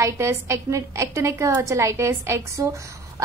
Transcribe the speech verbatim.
cheilitis, actinic cheilitis, exo